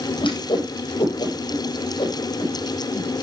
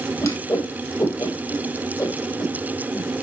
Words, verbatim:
(no speech)